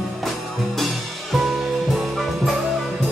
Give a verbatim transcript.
(no speech)